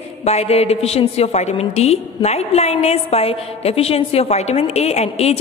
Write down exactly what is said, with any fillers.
by the deficiency of vitamin D, night blindness by deficiency of vitamin A, and age